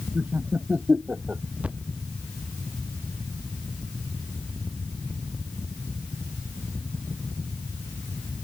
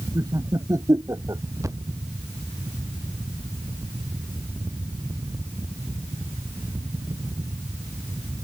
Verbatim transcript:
(no speech)